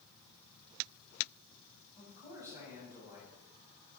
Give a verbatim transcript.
Of course I am delighted.